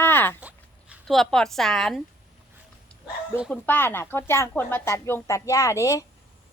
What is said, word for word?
ป้าถั่วปลอดสารดูคุณป้าน่ะเขาจ้างคนมาตัดยงตัดหญ้าเด้